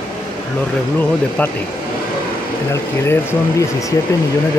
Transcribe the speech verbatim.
Los reblujos de Pate. El alquiler son diecisiete millones de